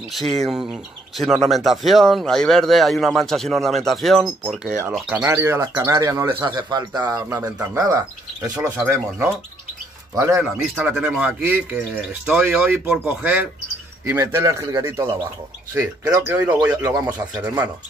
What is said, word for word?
sin, sin ornamentación, ahí verde, hay una mancha sin ornamentación, porque a los canarios y a las canarias no les hace falta ornamentar nada, eso lo sabemos, ¿no? ¿Vale? La mixta la tenemos aquí, que estoy hoy por coger y meterle el jilguerito de abajo. Sí, creo que hoy lo, voy a, lo vamos a hacer, hermano.